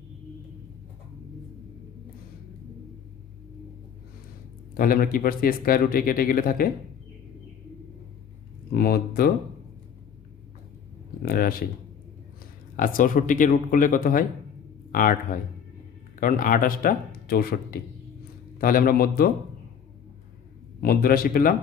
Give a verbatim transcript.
তাহলে আমরা কি পারছি, স্কয়ার রুট এ কেটে গেলে থাকে মধ্য রাশি। আর চৌষট্টিকে রুট করলে কত হয়, আট হয়, কারণ আট আটটা চৌষট্টি। তাহলে আমরা মধ্য মধ্য রাশি পেলাম।